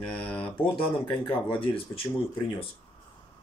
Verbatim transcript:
По данным конькам владелец почему их принес?